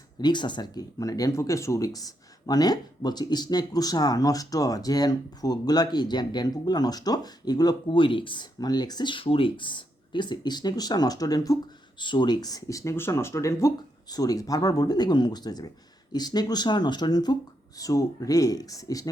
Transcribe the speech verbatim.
রিক্স আছে আর কি, মানে ড্যানফুকে সু রিক্স মানে বলছি স্নেক ক্রুশা নষ্ট, জেন ফুকগুলা কি ড্যান ফুকগুলো নষ্ট, এগুলো কুই রিক্স মানে লেখছে সু রিক্স। ঠিক আছে, স্নেক ক্রুশা নষ্ট ড্যান ফুক সু রিক্স, স্নেক ক্রুশা নষ্ট ড্যান ফুক সু রিক্স, বারবার বলবেন দেখবেন মুখস্থ হয়ে যাবে। স্নেক ক্রুশা নষ্ট ড্যান ফুক সু রিক্স,